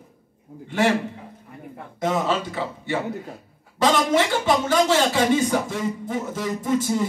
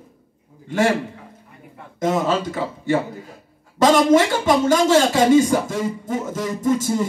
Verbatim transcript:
Lame. Uh, handicap. Yeah. Bana muweka pa mlango ya kanisa. They, they put him